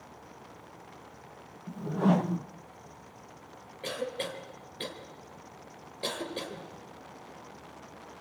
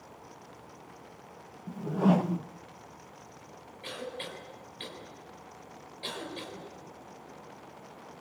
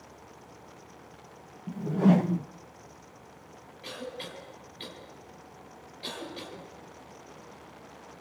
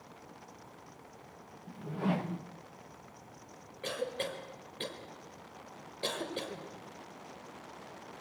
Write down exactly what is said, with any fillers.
(no speech)